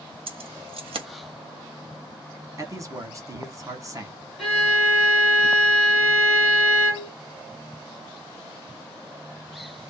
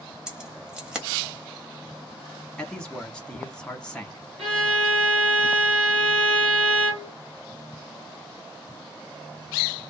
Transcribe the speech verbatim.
At these words, the youth's heart sank.